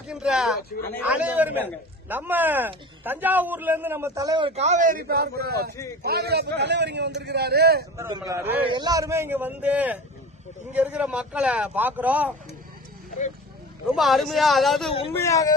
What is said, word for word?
அனைவருமே நம்ம தஞ்சாவூர்ல இருந்து நம்ம தலைவர் காவேரி பாதுகாப்பு தலைவர் இங்க வந்திருக்கிறாரு. எல்லாருமே இங்க வந்து இங்க இருக்கிற மக்களை பாக்குறோம். ரொம்ப அருமையா, அதாவது உண்மையாக